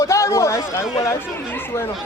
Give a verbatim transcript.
来来，我来送你水了。